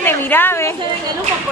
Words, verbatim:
Mira, ve.